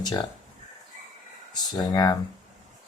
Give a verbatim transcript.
จะสวยงาม